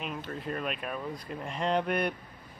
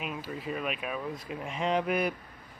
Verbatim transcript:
hanged right here like I was gonna have it.